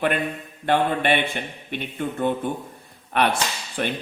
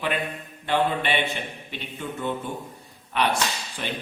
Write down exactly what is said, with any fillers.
current downward direction we need to draw to arcs. So